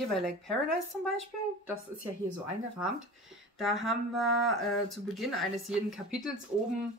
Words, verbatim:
Hier bei Lake Paradise zum Beispiel, das ist ja hier so eingerahmt, da haben wir äh, zu Beginn eines jeden Kapitels oben